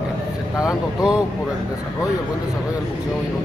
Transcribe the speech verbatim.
Se está dando todo por el desarrollo, el buen desarrollo del boxeo.